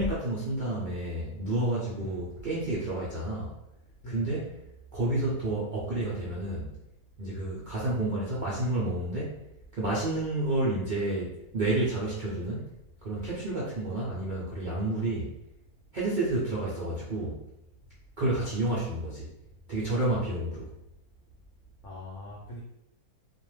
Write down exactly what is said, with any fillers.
같은 거 쓴 다음에 누워가지고 게임機들어가 있잖아. 근데 거기서 또 업그레이드가 되면은 이제 그 가상 공간에서 맛있는 걸 먹는데 그 맛있는 걸 이제 뇌를 자극시켜주는 그런 캡슐 같은 거나 아니면 그런 약물이 헤드셋에 들어가 있어가지고 그걸 같이 이용할 수 있는 거지. 되게 저렴한 비용으로. 아, 근데